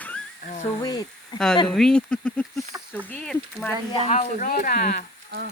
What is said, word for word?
Uh, Suwit. Ah, Louie. Sugit. Maria Aurora.